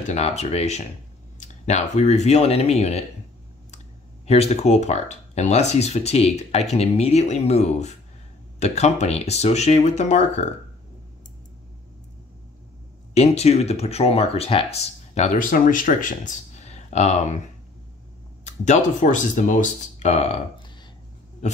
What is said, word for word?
an observation. Now, if we reveal an enemy unit, here's the cool part. Unless he's fatigued, I can immediately move the company associated with the marker into the patrol marker's hex. Now, there's some restrictions. Um, Delta Force is the most uh,